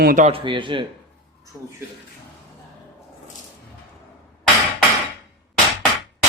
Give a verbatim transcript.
用大锤是出不去的。